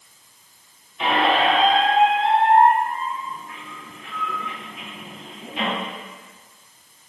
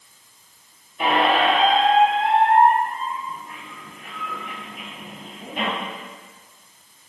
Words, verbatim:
(no speech)